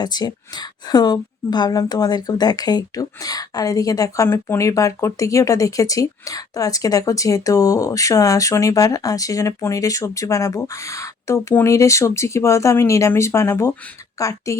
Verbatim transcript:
আছে, তো ভাবলাম তোমাদেরকেও দেখাই একটু। আর এদিকে দেখো আমি পনির বার করতে গিয়ে ওটা দেখেছি। তো আজকে দেখো যেহেতু শনিবার সেজন্য পনিরের সবজি বানাবো। তো পনিরের সবজি কী বলতো, আমি নিরামিষ বানাবো। কার্তিক